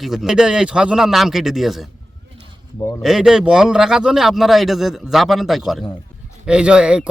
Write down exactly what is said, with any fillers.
কি করতে এটা এই ছজনের নাম কেটে দিয়েছে এইটাই বহল রাখার জন্য আপনারা এটা যে যা পারেন তাই করেন এই যে